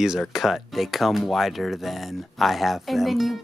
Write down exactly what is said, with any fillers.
These are cut. They come wider than I have them. And then you